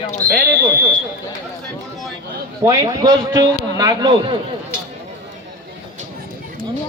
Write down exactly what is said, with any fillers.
Very good. Point goes to Nagnur.